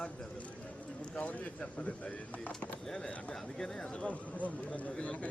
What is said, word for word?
cover చేసి చెప్పలేదు అంటే అందుకనే అసలు